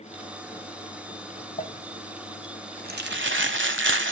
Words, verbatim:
(no speech)